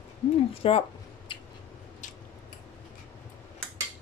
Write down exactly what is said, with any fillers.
Hmm, sarap.